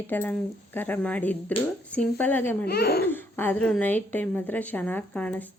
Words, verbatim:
Night ಅಲಂಕಾರ ಮಾಡಿದ್ರು, ಸಿಂಪಲಾಗೆ ಮಾಡಿದ್ರು, ಆದರೂ ನೈಟ್ ಟೈಮ್ ಮಾತ್ರ ಚೆನ್ನಾಗಿ ಕಾಣಿಸ್ತು.